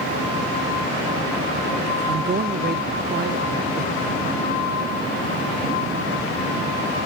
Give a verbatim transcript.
I'm going away quietly.